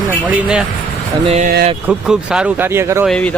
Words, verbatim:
મળીને અને ખૂબ ખૂબ સારું કાર્ય કરો એવી